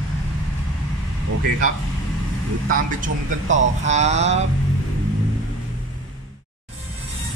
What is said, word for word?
โอเคครับเดี๋ยวตามไปชมกันต่อครับ